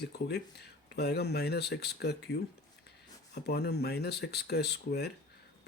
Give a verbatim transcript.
लिखोगे तो आएगा माइनस एक्स का क्यूब अपॉन में माइनस एक्स का स्क्वायर